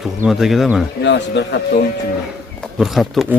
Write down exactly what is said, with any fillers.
Hurmat akalar mana. Yoshi bir hafta o'n kun. Bir hafta